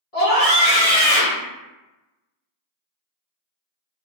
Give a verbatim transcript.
(no speech)